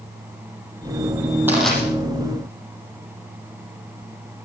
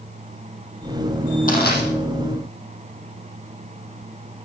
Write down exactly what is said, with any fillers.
(no speech)